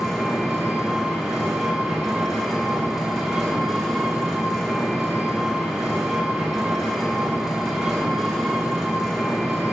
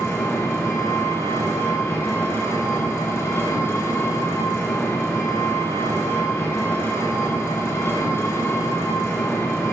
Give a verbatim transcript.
(no speech)